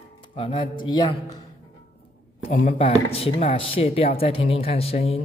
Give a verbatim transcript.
好，那一样，我们把琴码卸掉，再听听看声音。